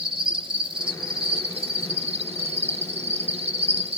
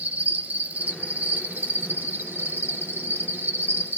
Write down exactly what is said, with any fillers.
(no speech)